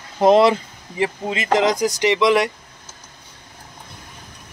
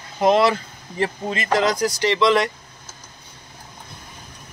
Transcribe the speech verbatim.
और ये पूरी तरह से स्टेबल है।